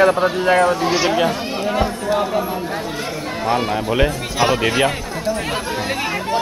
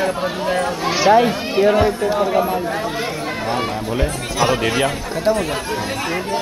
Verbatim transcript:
पता चल जाएगा। माल ना है बोले, हाँ तो दे दिया, खत्म हो गया।